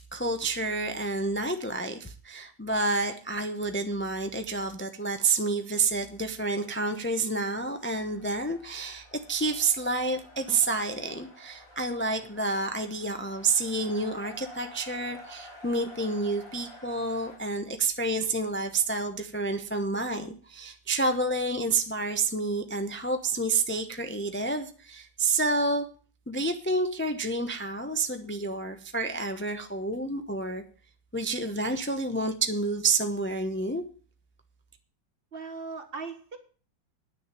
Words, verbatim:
culture, and nightlife. But I wouldn't mind a job that lets me visit different countries now and then. It keeps life exciting. I like the idea of seeing new architecture, meeting new people, and experiencing lifestyle different from mine. Traveling inspires me and helps me stay creative. So, do you think your dream house would be your forever home, or would you eventually want to move somewhere new? Well, I think